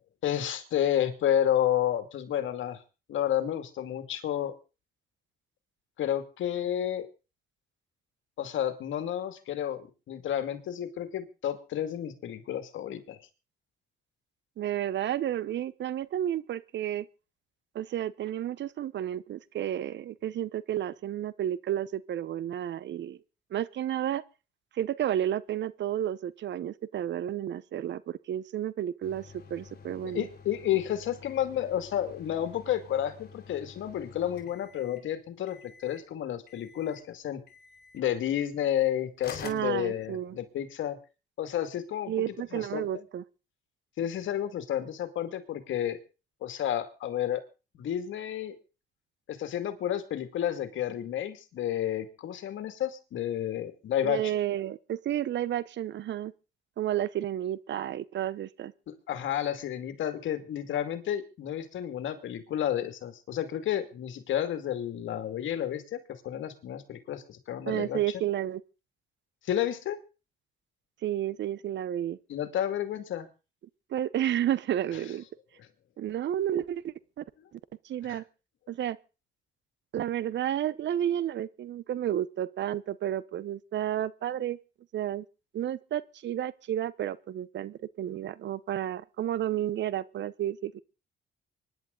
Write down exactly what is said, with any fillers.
Este, pero, pues bueno, la la verdad me gustó mucho. Creo que, o sea, no no nos creo, literalmente es yo creo que top tres de mis películas favoritas. De verdad, yo vi la mía también, porque, o sea, tenía muchos componentes que que siento que la hacen una película superbuena y, más que nada, siento que valió la pena todos los ocho años que tardaron en hacerla, porque es una película súper, superbuena. Y y y, ¿sabes qué más me o sea, me da un poco de coraje porque es una película muy buena, pero no tiene tantos reflectores como las películas que hacen de Disney, que hacen Ah, sí. de de Pixar. O sea, sí es como un Sí, es poquito lo que no me frustrante. gustó. Sí, sí es algo frustrante esa parte porque, o sea, a ver, Disney está haciendo puras películas de que remakes de, ¿cómo se llaman estas? De live action. De pues sí, live action, ajá, como La Sirenita y todas estas. Ajá, La Sirenita, que literalmente no he visto ninguna película de esas. O sea, creo que ni siquiera desde La Bella y la Bestia, que fueron las primeras películas que sacaron de Ah, live esa yo action. sí la vi. ¿Sí la viste? Sí, esa yo sí la vi. ¿Y no te da vergüenza? Pues, no te da vergüenza. No, no me está chida. O sea, la verdad, La Bella y la Bestia nunca me gustó tanto, pero, pues, está padre. O sea, no está chida, chida, pero, pues, está entretenida, como para como dominguera, por así decirlo.